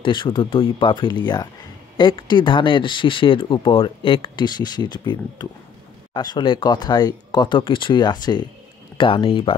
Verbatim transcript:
তে শুধু দুই পা ফেলিয়া একটি ধানের শীষের উপর একটি শিশির বিন্দু। আসলে কথায় কত কিছুই আছে, গানেই বা